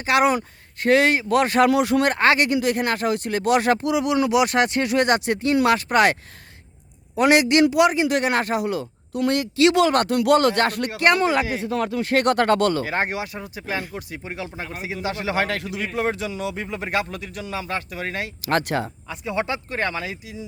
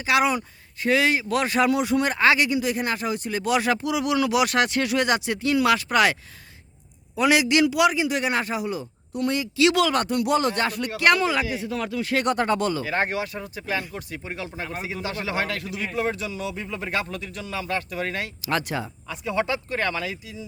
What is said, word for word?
কারণ সেই বর্ষার মৌসুমের আগে কিন্তু এখানে আসা হয়েছিল। বর্ষা পুরোপূর্ণ বর্ষা শেষ হয়ে যাচ্ছে, তিন মাস প্রায়, অনেক দিন পর কিন্তু এখানে আসা হলো। তুমি কি বলবা, তুমি বলো যে আসলে কেমন লাগতেছে তোমার, তুমি সেই কথাটা বলো। এর আগে আসার হচ্ছে প্ল্যান করছি, পরিকল্পনা করছি, কিন্তু আসলে হয় নাই। শুধু বিপ্লবের জন্য, বিপ্লবের গাফলতির জন্য আমরা আসতে পারি নাই। আচ্ছা, আজকে হঠাৎ করে মানে এই তিন